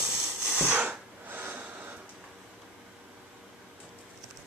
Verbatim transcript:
(no speech)